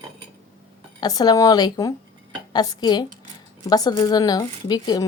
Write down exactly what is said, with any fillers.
আসসালামু আলাইকুম। আজকে বাচ্চাদের জন্য